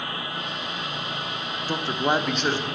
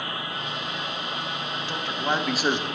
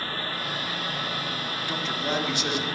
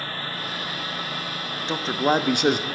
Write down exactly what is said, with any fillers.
Doctor Gladney says